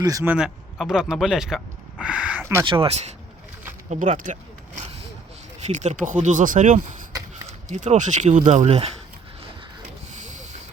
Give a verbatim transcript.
Плюс в мене обратна болячка почалась. Обратка. Фільтр, походу, засорен і трошечки видавлює.